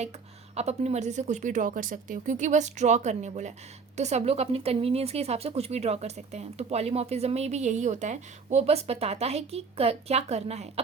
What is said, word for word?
Like आप अपनी मर्ज़ी से कुछ भी ड्रॉ कर सकते हो, क्योंकि बस ड्रॉ करने बोला है तो सब लोग अपनी कन्वीनियंस के हिसाब से कुछ भी ड्रॉ कर सकते हैं। तो पॉलीमॉर्फिज्म में भी यही होता है, वो बस बताता है कि कर, क्या करना है। अब